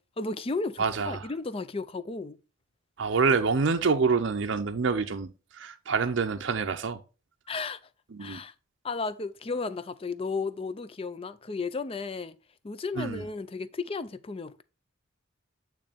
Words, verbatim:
아, 너 기억력 좋다. 맞아. 이름도 다 기억하고. 아, 원래 먹는 쪽으로는 이런 능력이 좀 발현되는 편이라서. 음, 아, 나 그 기억난다, 갑자기. 너, 너도 기억나? 그 예전에, 음, 요즘에는 되게 특이한 제품이 없,